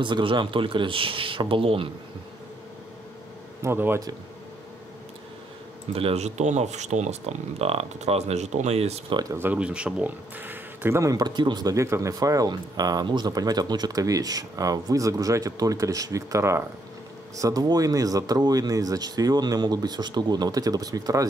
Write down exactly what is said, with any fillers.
Загружаем только лишь шаблон. Ну, давайте для жетонов. Что у нас там? Да, тут разные жетоны есть. Давайте загрузим шаблон. Когда мы импортируем сюда векторный файл, нужно понимать одну четкую вещь. Вы загружаете только лишь вектора. Задвоенные, затроенные, зачетверенные, могут быть все что угодно. Вот эти, допустим, вектора